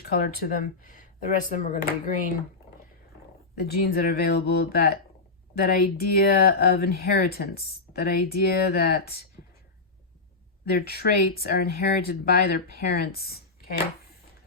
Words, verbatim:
color to them. The rest of them are going to be green. The genes that are available, that that idea of inheritance, that idea that their traits are inherited by their parents, okay?